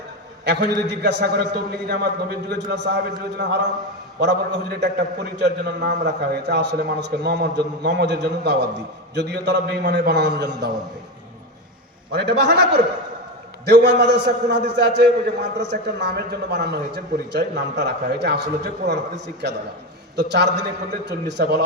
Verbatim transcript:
এখন যদি জিজ্ঞাসা করে তাবলীগী জামাত নবীর যুগে ছিল, সাহাবীর যুগে ছিল হারাম, ওরা বলবে হুজুর এটা একটা পরিচয়ের জন্য নাম রাখা হয়েছে, আসলে মানুষকে নমাজের জন্য নমাজের জন্য দাওয়াত দিই, যদিও তারা বেঈমানের বানানোর জন্য দাওয়াত দেয়, মানে এটা বাহানা করবে। দেওবন্দ মাদ্রাসা কোন হাদিসে আছে ওই যে মাদ্রাসা একটা নামের জন্য বানানো হয়েছে, পরিচয় নামটা রাখা হয়েছে, আসলে হচ্ছে কোরআন হাদিস শিক্ষা দেওয়া। তো চার দিনে করলে চল্লিশটা বলা